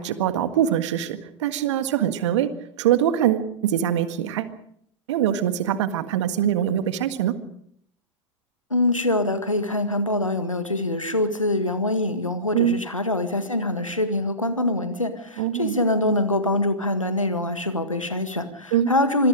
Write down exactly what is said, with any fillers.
只报道部分事实，但是呢却很权威。除了多看几家媒体，还还有没有什么其他办法判断新闻内容有没有被筛选呢？嗯，是有的，可以看一看报道有没有具体的数字、原文引用，或者是嗯，查找一下现场的视频和官方的文件，这些哦，呢都能够帮助判断内容啊是否被筛选。还要嗯。注意。